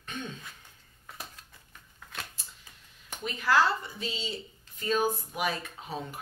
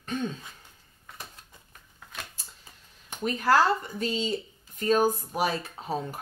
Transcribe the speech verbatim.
We have the Feels Like Home